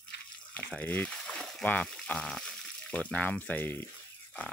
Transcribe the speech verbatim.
อาศัยว่าอ่าเปิดน้ำใส่อ่า